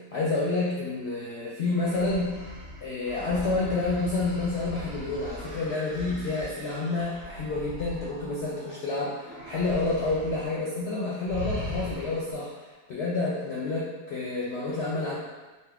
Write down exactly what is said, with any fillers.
عايز اقول لك ان في مثلا آه، عارف طبعا انت لعبه مثلا خمسة اربع مليون. على فكره اللعبه دي فيها اسئله عامه حلوه جدا، انت ممكن مثلا تخش تلعب حل غلط او كل حاجه، بس انت لما هتحل غلط هتعرف الاجابه الصح. بجد هتنمي لك آه، معلومات العامه العامه.